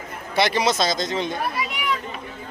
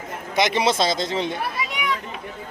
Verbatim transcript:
काय किंमत सांगा त्याची म्हणली?